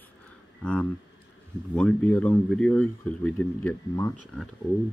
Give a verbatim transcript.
Um, it won't be a long video because we didn't get much at all.